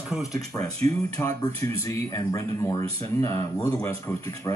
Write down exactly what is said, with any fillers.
Coast Express. You, Todd Bertuzzi, and Brendan Morrison uh, were the West Coast Express.